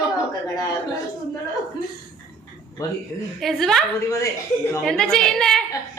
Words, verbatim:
എന്താ ചെയ്യുന്നേ?